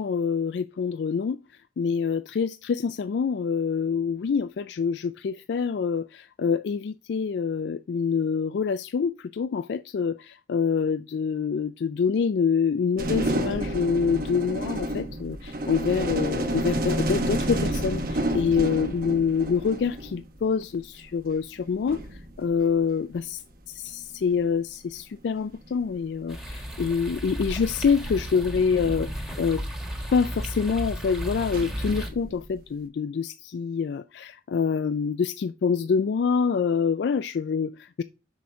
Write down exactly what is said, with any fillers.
heu, répondre non, mais heu, très très sincèrement, heu, oui, en fait, je je préfère, heu heu, éviter, heu, une relation plutôt qu'en fait, heu heu, de de donner une, une mauvaise image, heu, de moi, en fait, heu, envers, heu, envers d'au d'au d'autres personnes et heu, le le regard qu'ils posent sur, heu, sur moi, heu, bah, c c'est, heu, c'est super important et heu et et et je sais que je devrais, heu heu, pas forcément, en fait, voilà, heu, tenir compte, en fait, de de de ce qui, heu, hem, de ce qu'ils pensent de moi, heu, voilà, je je